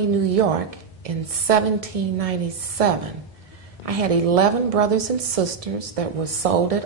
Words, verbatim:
New York in seventeen ninety-seven. I had eleven brothers and sisters that were sold at